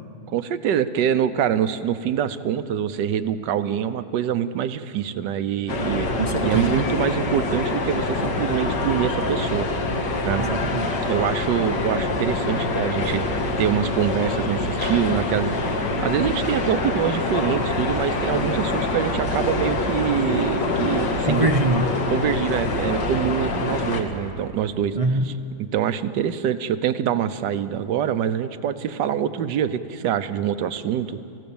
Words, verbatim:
Com certeza, porque no, cara, no, no fim das contas, você reeducar alguém é uma coisa muito mais difícil, né? E, e, Com e é certeza. muito mais importante do que você simplesmente punir essa pessoa, né? Exato. Eu acho, eu acho interessante, né, a gente ter umas conversas nesse estilo, né? Que às, às vezes a gente tem até opiniões diferentes, tudo, mas tem alguns assuntos que a gente acaba meio que, que sendo Convergindo. convergindo, é, é comum entre nós dois, né? Então, nós dois. Uhum. Então, eu acho interessante. Eu tenho que dar uma saída agora, mas a gente pode se falar um outro dia. O que que você acha de um outro assunto?